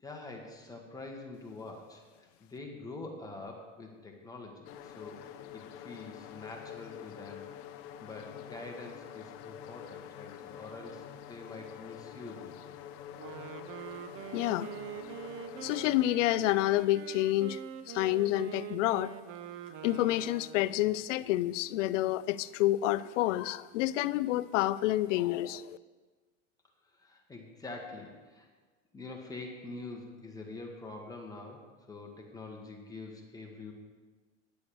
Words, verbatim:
Yeah, it's surprising to watch. They grow up with technology, so it feels natural to them. But guidance is important, right? Or else they might misuse it. Yeah, social media is another big change science and tech brought. Information spreads in seconds, whether it's true or false. This can be both powerful and dangerous. Exactly. You know, fake news is a real problem now. So technology gives every